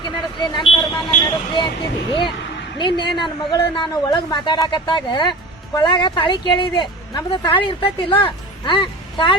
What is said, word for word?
ನಡೆಸ್ಲಿ ನನ್ನ ಧರ್ಮನ ನಡೆಸ್ಲಿ ಅಂತಿದ್ವಿ. ನಿನ್ನೆ ನನ್ನ ಮಗಳು ನಾನು ಒಳಗ್ ಮಾತಾಡಕತ್ತಾಗ ಒಳಗ ತಾಳಿ ಕೇಳಿದೆ. ನಮ್ದು ತಾಳಿ ಇರ್ತೈತಿಲ್ಲ, ತಾಳಿ